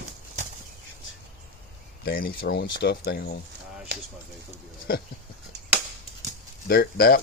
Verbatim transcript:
Danny throwing stuff down. Nah, it's just my vehicle. There, that